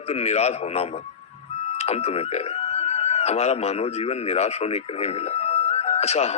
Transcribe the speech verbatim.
तुम निराश होना मत, हम तुम्हें कह रहे हैं, हमारा मानव जीवन निराश होने के नहीं मिला। अच्छा